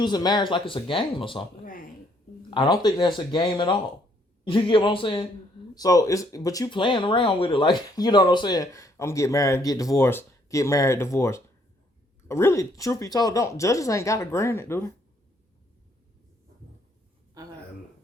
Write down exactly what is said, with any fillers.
using marriage like it's a game or something. Right. Mm-hmm. I don't think that's a game at all. You get what I'm saying? Mm-hmm. So it's, but you playing around with it like, you know what I'm saying? I'm gonna get married, get divorced, get married, divorced. Really, truth be told, don't judges ain't got to grant it, do they?